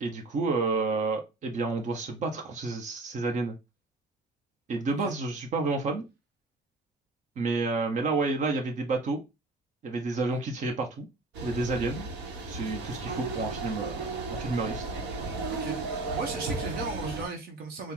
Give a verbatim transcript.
Et du coup, euh, eh bien, on doit se battre contre ces, ces aliens. Et de base, je suis pas vraiment fan. Mais, euh, mais là, ouais, là, il y avait des bateaux, il y avait des avions qui tiraient partout, il y avait des aliens. C'est tout ce qu'il faut pour un film, euh, un film réussi. Ok. Moi, je sais que j'aime bien en général les films comme ça, en mode